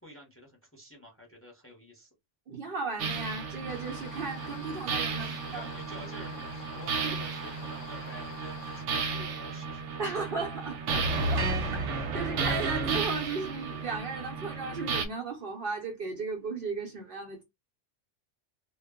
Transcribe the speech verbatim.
会让你觉得很出戏吗？还是觉得很有意思？挺好玩的呀，这个就是看跟不同的人的互动。你较劲儿，就是看一下最后就是两个人的碰撞是什么样的火花，就给这个故事一个什么样的。